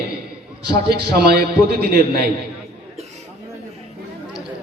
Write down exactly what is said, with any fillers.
সঠিক সময়ে প্রতিদিনের ন্যায়